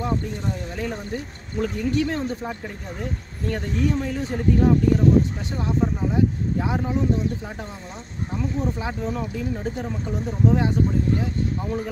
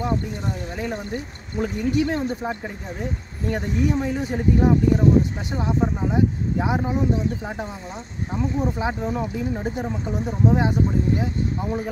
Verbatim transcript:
அப்படிங்கிற விலையில் வந்து உங்களுக்கு எங்கேயுமே வந்து ஃப்ளாட் கிடைக்காது. நீங்கள் அதை இஎம்ஐலையும் செலுத்திக்கலாம் அப்படிங்கிற ஒரு ஸ்பெஷல் ஆஃபர்னால யாருனாலும் இந்த வந்து ஃப்ளாட்டை வாங்கலாம். நமக்கும் ஒரு ஃப்ளாட் வேணும் அப்படின்னு நடுத்தர மக்கள் வந்து ரொம்பவே ஆசைப்படுவீங்க. அவங்களுக்கு